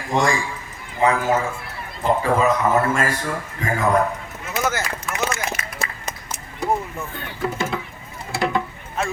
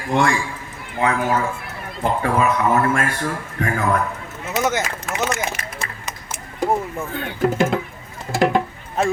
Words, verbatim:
কৈ মই মোৰ বক্তব্যৰ সামৰণি মাৰিছোঁ। ধন্যবাদ।